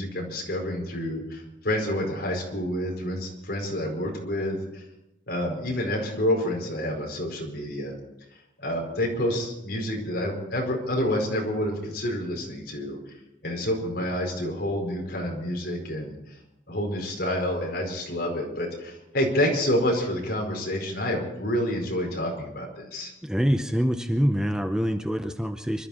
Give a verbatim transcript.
I'm discovering through friends I went to high school with, friends, friends that I worked with, um, even ex-girlfriends that I have on social media. Um, they post music that I ever otherwise never would have considered listening to, and it's opened my eyes to a whole new kind of music and a whole new style, and I just love it. But hey, thanks so much for the conversation. I have really enjoyed talking about this. Hey, same with you, man. I really enjoyed this conversation.